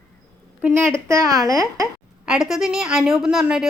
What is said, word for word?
പിന്നെ അടുത്ത ആൾ അടുത്തത് ഇനി അനൂപ് എന്ന് പറഞ്ഞൊരു